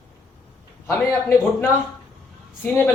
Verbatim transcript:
हमें अपने घुटना सीने पे